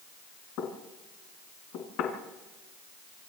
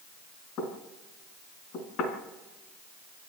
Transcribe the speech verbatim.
(no speech)